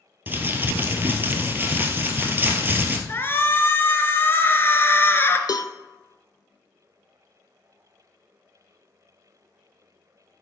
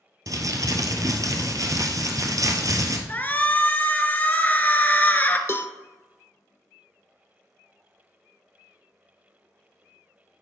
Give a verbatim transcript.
(no speech)